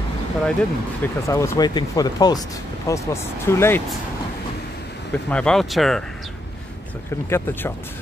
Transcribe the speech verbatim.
But I didn't, because I was waiting for the post. The post was too late with my voucher, so I couldn't get the shot.